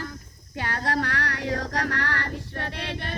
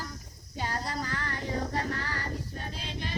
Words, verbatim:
త్యాగమా యోగమా విశ్వవేగ